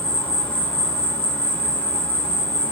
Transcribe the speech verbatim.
(no speech)